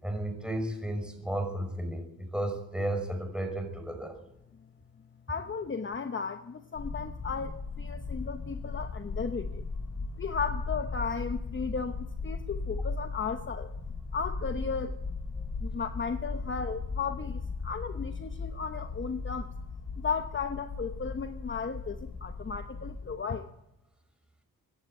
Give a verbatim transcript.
and victories feels more fulfilling because they are celebrated together. I won't deny that, but sometimes I feel single people are underrated. We have the time, freedom, and space to focus on ourselves, our career, m- mental health, hobbies, and a relationship on your own terms. That kind of fulfillment marriage doesn't automatically provide.